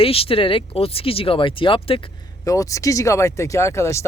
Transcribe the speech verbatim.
Değiştirerek otuz iki gigabayt yaptık. Ve otuz iki gigabayt'taki arkadaşlar